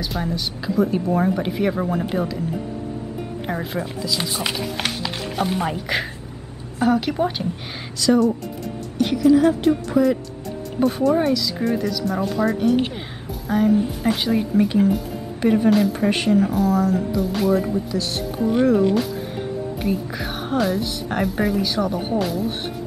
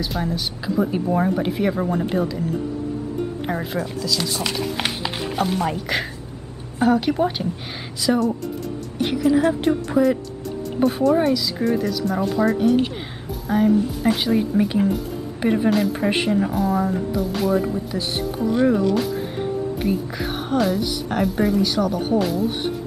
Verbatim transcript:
I find this completely boring, but if you ever want to build an, I already forgot what this thing's called, a mic, uh, keep watching. So you're gonna have to put, before I screw this metal part in, I'm actually making a bit of an impression on the wood with the screw because I barely saw the holes.